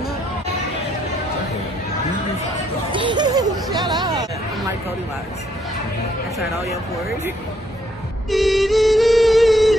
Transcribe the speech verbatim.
Shut up. I'm like Goldilocks. I tried all your porridge.